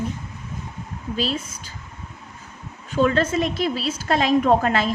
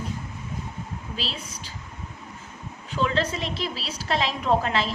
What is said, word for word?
waste, shoulder से लेके waste का लाइन ड्रॉ करना है